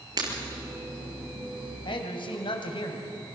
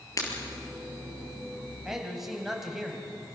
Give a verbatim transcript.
Andrew seemed not to hear him.